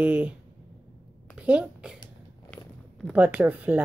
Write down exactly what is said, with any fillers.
a pink butterfly.